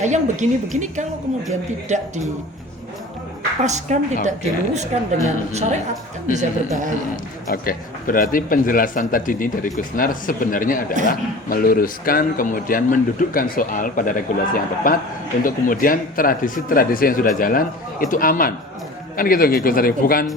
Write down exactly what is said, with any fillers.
Yang begini-begini kalau kemudian tidak dipaskan, tidak okay. diluruskan dengan syariat, kan bisa berbahaya. Oke, okay. Berarti penjelasan tadi ini dari Gusnar sebenarnya adalah meluruskan, kemudian mendudukkan soal pada regulasi yang tepat, untuk kemudian tradisi-tradisi yang sudah jalan itu aman. Kan gitu Gusnar, bukan